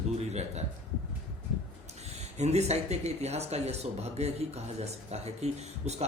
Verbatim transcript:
दूरी रहता है। हिंदी साहित्य के इतिहास का यह सौभाग्य ही कहा जा सकता है कि उसका